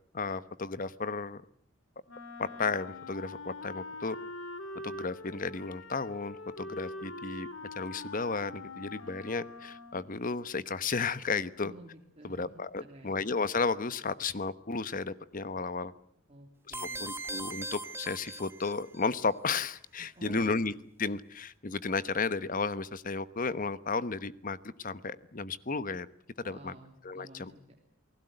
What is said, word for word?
eee, fotografer, e part-time fotografer part-time waktu itu fotografiin kayak di ulang tahun, fotografi di acara wisudawan gitu. Jadi bayarnya waktu itu seikhlasnya kayak gitu. Oh gitu, Seberapa keren. mulainya kalau nggak salah waktu itu seratus lima puluh saya dapatnya awal-awal. seratus lima puluh Oke. ribu untuk sesi foto nonstop. Jadi Oh. bener-bener ngikutin ngikutin acaranya dari awal sampai selesai. Waktu itu yang ulang tahun dari magrib sampai jam sepuluh kayaknya, kita dapat makan Wow, segala lama macam. juga.